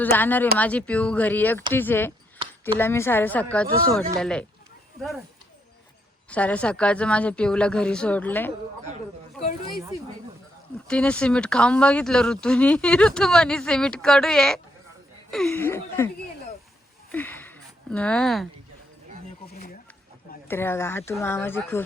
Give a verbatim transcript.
जाणार आहे माझी पिऊ घरी एकटीच आहे. तिला मी सारे सकाळचं सोडलेलं आहे. सारे सकाळचं माझ्या पिऊला घरी सोडले. तिने सिमेंट खाऊन बघितलं ऋतूनी. ऋतू म्हणे सिमेंट कडू आहे. तर अतुल मामाची खूप